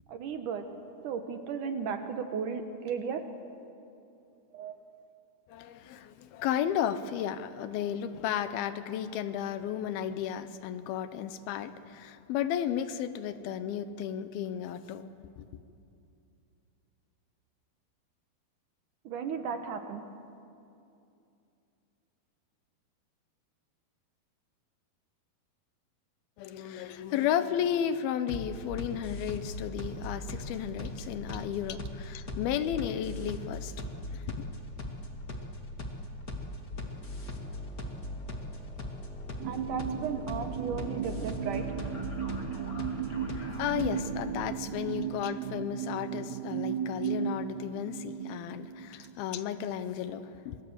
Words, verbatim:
A rebirth. So people went back to the old areas. Kind of, yeah. They look back at Greek and uh, Roman ideas and got inspired, but they mix it with uh, new thinking uh, too. When did that happen? Roughly from the fourteen hundreds to the uh, sixteen hundreds in uh, Europe, mainly in Italy first. And that's when art really developed, right? Uh, yes, uh, that's when you got famous artists uh, like uh, Leonardo da Vinci and uh, Michelangelo.